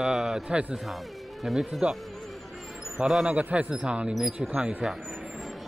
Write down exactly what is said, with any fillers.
呃，菜市场也没知道，跑到那个菜市场里面去看一下。